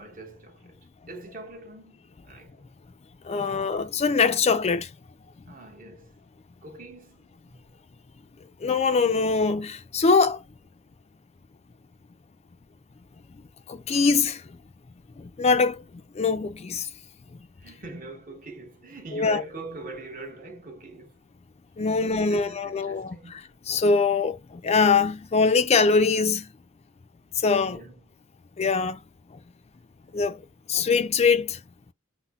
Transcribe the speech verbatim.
or just chocolate? Just the chocolate one? Like, Uh, so nuts chocolate. ah, yes. Cookies? No, no, no. So cookies, not a no cookies. No cookies. You Yeah. like cook, but you don't like cookies. No, no, no, no, no. Interesting. So yeah, only calories. So Yeah. yeah, the sweet, sweet.